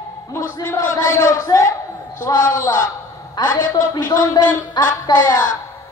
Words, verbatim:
মুসলিমরা জায়গা উঠছে সুবহানাল্লাহ। আগে তো প্রিজন ভ্যান আটকায়া